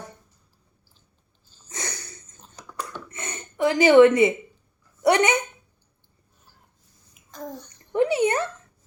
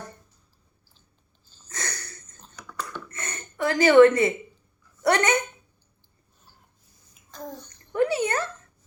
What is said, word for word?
O ne o ne? O ne? O ne ya?